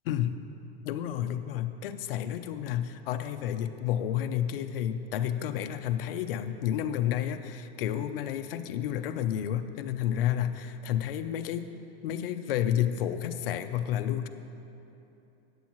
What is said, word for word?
Ừm, đúng rồi, đúng rồi. Khách sạn nói chung là ở đây về dịch vụ hay này kia thì tại vì cơ bản là Thành thấy dạo những năm gần đây á, kiểu, Malay phát triển du lịch rất là nhiều á, cho nên thành ra là Thành thấy mấy cái mấy cái về về dịch vụ khách sạn hoặc là lưu